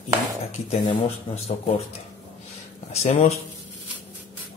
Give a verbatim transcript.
y aquí tenemos nuestro corte. Hacemos